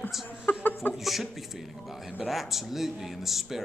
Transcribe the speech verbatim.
what you should be feeling about him, but absolutely in the spirit